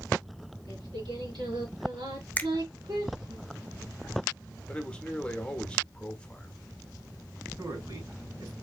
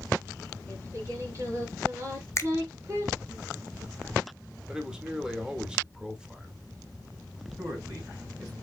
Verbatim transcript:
It's beginning to look a lot like Christmas. But it was nearly always in profile. Assuredly,